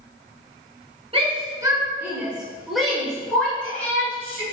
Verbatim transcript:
Mister Enos, please point and shoot.